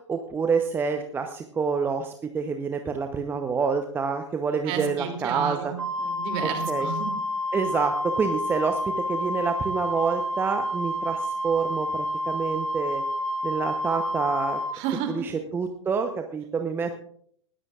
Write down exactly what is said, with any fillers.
oppure se è il classico l'ospite che viene per la prima volta, che vuole Eh vedere la sì, casa. chiaro, è diverso. Okay, esatto. Quindi se è l'ospite che viene la prima volta, mi trasformo praticamente nella tata che pulisce tutto, capito, mi met